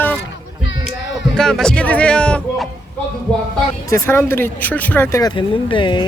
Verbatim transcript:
그러니까 맛있게 드세요. 이제 사람들이 출출할 때가 됐는데